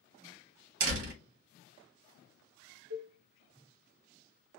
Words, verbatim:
(no speech)